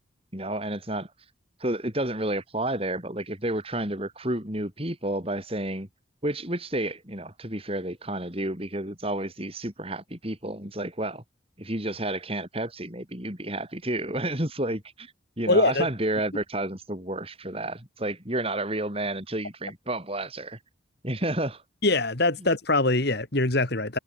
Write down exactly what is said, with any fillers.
you know, and it's not, so it doesn't really apply there. But like if they were trying to recruit new people by saying, which which they, you know, to be fair, they kind of do because it's always these super happy people. And it's like, well, if you just had a can of Pepsi, maybe you'd be happy too. And it's like, you Well, know, yeah, I that, find beer advertisements the worst for that. It's like you're not a real man until you drink Budweiser. You know? yeah, that's that's probably yeah. You're exactly right.